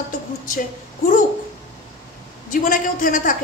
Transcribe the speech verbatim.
তো ঘুরছে, ঘুরুক, জীবনে কেউ থেমে থাকে